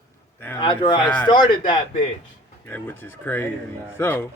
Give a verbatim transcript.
Down after I started that bitch. Yeah, which is crazy. So